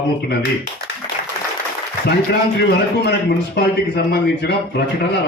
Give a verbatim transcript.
అవుతున్నది. సంక్రాంతి వరకు మనకు మున్సిపాలిటీకి సంబంధించిన ప్రకటన